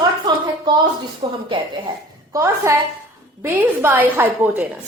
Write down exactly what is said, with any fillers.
Third form है cos, जिसको हम कहते हैं कॉस है बेस बाय हाइपोटेनस।